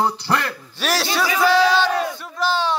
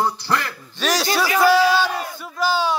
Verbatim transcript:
Three. Jesus.